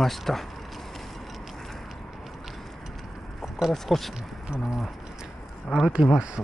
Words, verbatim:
ました。ここから少し、ね、あの歩きます。